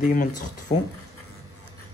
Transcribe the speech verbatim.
ديما نتخطفوا